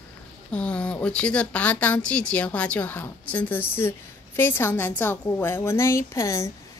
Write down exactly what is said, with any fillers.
嗯，我觉得把它当季节花就好，真的是非常难照顾诶。我那一盆